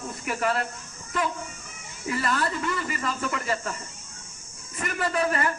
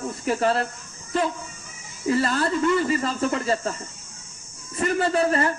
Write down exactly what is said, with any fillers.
उसके कारण तो इलाज भी उस हिसाब से बढ़ जाता है। सिर में दर्द है